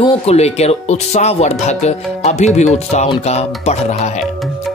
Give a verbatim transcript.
को लेकर उत्साहवर्धक अभी भी उत्साह उनका बढ़ रहा है।